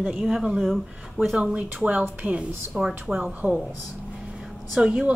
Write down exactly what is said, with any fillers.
that you have a loom with only twelve pins or twelve holes. So you will